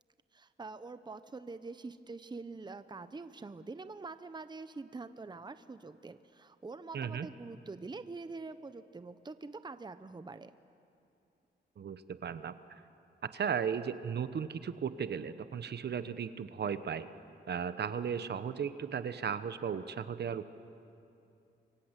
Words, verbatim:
আ ওর পছন্দের যে সৃষ্টিশীল আ কাজে উৎসাহ দিন এবং মাঝে, মাঝে সিদ্ধান্ত নেওয়ার সুযোগ দিন। ওর হুম, হুম। মতামতে গুরুত্ব দিলে ধীরে, ধীরে প্রযুক্তিমুক্ত কিন্তু কাজে আগ্রহ বাড়ে। বুঝতে পারলাম। আচ্ছা, এই যে নতুন কিছু করতে গেলে তখন শিশুরা যদি একটু ভয় পায়, আ তাহলে সহজে একটু তাদের সাহস বা উৎসাহ দেওয়ার